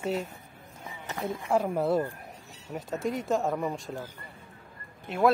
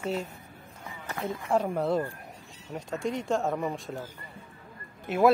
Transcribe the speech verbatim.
El armador. Con esta tirita armamos el arco. Igual